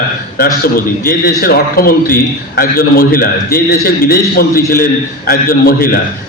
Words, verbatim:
রাষ্ট্রপতি, যে দেশের অর্থমন্ত্রী একজন মহিলা, যে দেশের বিদেশ মন্ত্রী ছিলেন একজন মহিলা,